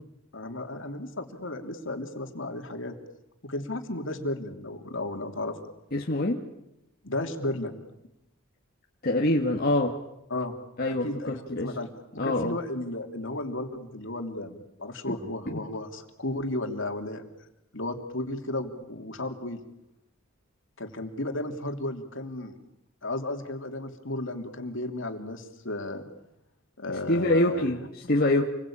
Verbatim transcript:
انا انا لسه على فكره لسه لسه بسمع عليه حاجات. وكان في واحد اسمه داش برلين، لو لو لو تعرفه. اسمه ايه؟ داش برلين. تقريبا اه. اه ايوه اكيد افتكرت اكيد سمعت الاسم. عنه. اه وكان في الواد اه. اللي هو الولد اللي هو ال- ما اعرفش هو هو هو هو كوري ولا ولا إيه، اللي هو طويل كده وشعره طويل. كان كان بيبقى دايما في هاردوير، وكان قصدي قصدي كان بيبقى دايما في تومورلاند، وكان بيرمي على الناس. آه ستيف ايوكي، آه ستيف ايوكي.